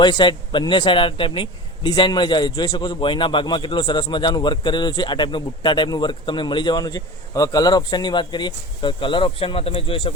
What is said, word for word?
Boy side બંને side આ ટાઈપની ડિઝાઇન મળી જાય. જોઈ શકો છો બોયના ભાગમાં કેટલો સરસ મજાનું વર્ક કરેલું છે. આ ટાઈપનું બુટ્ટા ટાઈપનું વર્ક તમને મળી જવાનું છે. હવે કલર ઓપ્શનની વાત કરીએ તો કલર ઓપ્શનમાં તમે જોઈ શકો